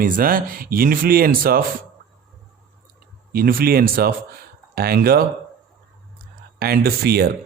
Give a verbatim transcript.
is the influence of influence of anger and fear.